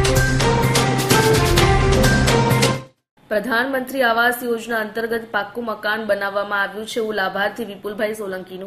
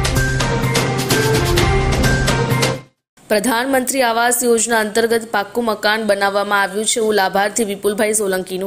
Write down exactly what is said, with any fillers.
પ્રધાનમંત્રી આવાસ યોજના અંતર્ગત પાક્કું મકાન બનાવવામાં આવ્યું છે એવું લાભાર્થી વિપુલભાઈ સોલંકીનું